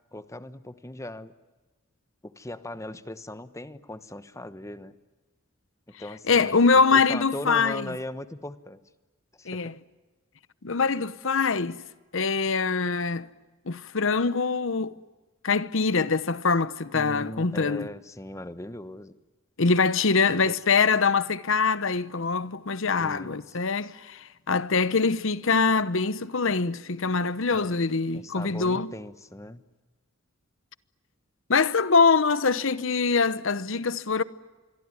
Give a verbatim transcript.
Colocar mais um pouquinho de água. O que a panela de pressão não tem condição de fazer, né? Então, assim, É, o meu o marido fator humano faz. aí é muito importante. É, meu marido faz é, o frango caipira dessa forma que você está Hum, contando. é, sim, maravilhoso. Ele vai tirando, vai espera dar uma secada, aí coloca um pouco mais de água, isso é Isso. até que ele fica bem suculento, fica maravilhoso. É, um Ele sabor convidou. intenso, né? Mas tá bom, nossa, achei que as, as dicas foram